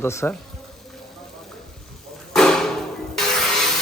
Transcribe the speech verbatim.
sir